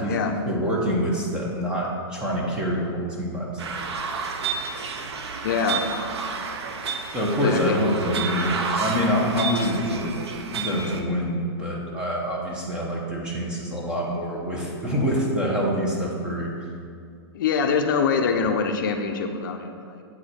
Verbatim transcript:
Yeah. You're working with stuff, not trying to carry the whole team by yourself. Yeah. So of course, I hope that, I mean, I'm, I'm rooting for them to win, but uh, obviously I like their chances a lot more with with the healthy Steph Curry. Yeah, there's no way they're going to win a championship without him.